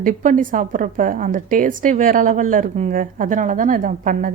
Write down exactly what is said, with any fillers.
Tip பண்ணி சாப்பிட்றப்ப அந்த டேஸ்ட்டே வேறு லெவலில் இருக்குங்க. அதனால தான் நான் இதை பண்ணது.